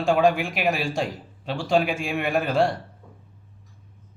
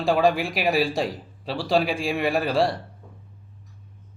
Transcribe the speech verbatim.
అంతా కూడా వీళ్ళకే కదా వెళ్తాయి, ప్రభుత్వానికి అయితే ఏమీ వెళ్ళదు కదా.